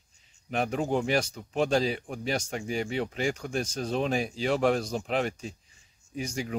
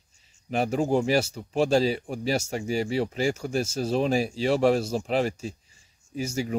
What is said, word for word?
na drugom mjestu podalje od mjesta gdje je bio prethodne sezone i obavezno praviti izdignu